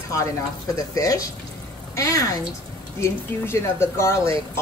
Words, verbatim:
hot enough for the fish. And the infusion of the garlic